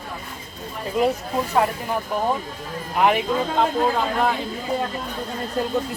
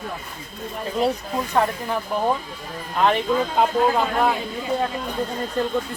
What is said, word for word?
এগুলো ফুল সাড়ে তিন হাত বহর। আর এগুলোর কাপড় আমরা এমনিতে এখন দোকানে সেল করছি